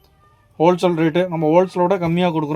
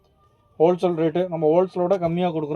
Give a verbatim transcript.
Wholesale rate நம்ம ஹோல்சேலோட கம்மியாக கொடுக்குறோம்.